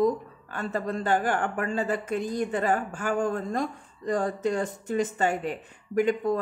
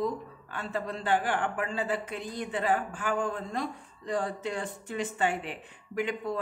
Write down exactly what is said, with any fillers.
ಅಂತ ಬಂದಾಗ ಆ ಬಣ್ಣದ ಕರಿ ಇದರ ಭಾವವನ್ನು ತಿಳಿಸ್ತಾ ಇದೆ. ಬಿಳುಪು